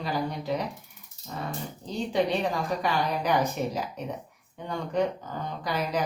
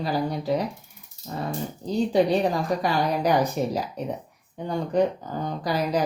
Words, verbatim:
കളഞ്ഞിട്ട് ഈ തൊലിയൊക്കെ നമുക്ക് കളയേണ്ട ആവശ്യമില്ല. ഇത് നമുക്ക് കളയേണ്ട